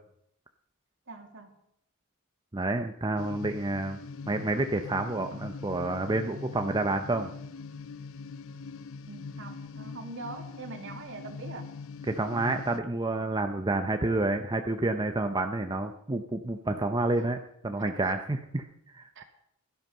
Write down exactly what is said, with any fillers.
Đấy, tao định à, mày mày biết cái pháo của của bên Bộ Quốc phòng người ta bán không? Không, tao không nhớ, nhưng mà nói vậy tao biết rồi. Cái pháo hoa ấy, tao định mua làm một dàn hai mươi tư ấy, hai mươi tư viên đấy, xong rồi bắn để nó bụp bụp bụp bắn pháo hoa lên đấy, cho nó hoành tráng.